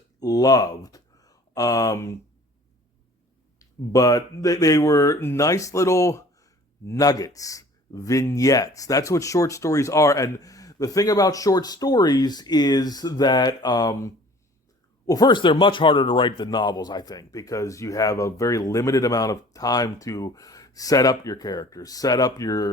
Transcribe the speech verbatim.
loved. Um, but they, they were nice little nuggets, vignettes. That's what short stories are. And the thing about short stories is that, um, well, first, they're much harder to write than novels, I think, because you have a very limited amount of time to set up your characters, set up your